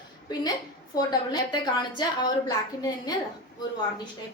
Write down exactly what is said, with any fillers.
പിന്നെ four double നേരത്തെ കാണിച്ച ആ ഒരു ബ്ലാക്കിൻ്റെ തന്നെ ഒരു വാർണിഷ് ടൈപ്പ്